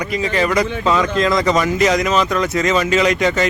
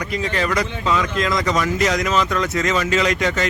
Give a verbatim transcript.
parking ഒക്കെ എവിടെ park ചെയ്യണമെന്നൊക്കെ വണ്ടി അതിന് മാത്രമുള്ള ചെറിയ വണ്ടികളായിട്ടൊക്കെ